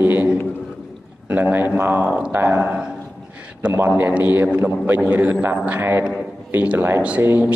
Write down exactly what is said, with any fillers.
là ngày màu tam nằm bòn đèn điệp nằm bình như tam khai đi từ lại xe